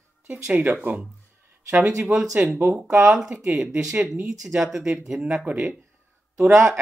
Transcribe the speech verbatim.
ঠিক সেই রকম স্বামীজি বলছেন, বহুকাল থেকে দেশের নীচ জাতদের ঘেন্না করে তোরা